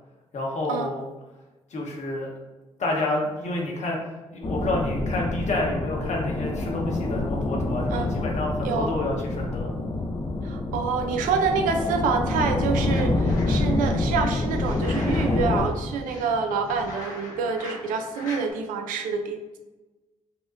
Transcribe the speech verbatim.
然后就是大家，因为你看，我不知道你看 B 站有没有看那些吃东西的什么博主啊，嗯、基本上很多都要去顺德。哦，你说的那个私房菜就是是那是要是那种就是预约，然后去那个老板的一个就是比较私密的地方吃的店。